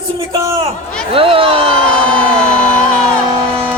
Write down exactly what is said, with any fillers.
습니까?